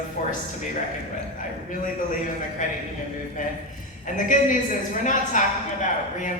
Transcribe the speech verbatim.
a force to be reckoned with. I really believe in the credit union movement. And the good news is we're not talking about reinvesting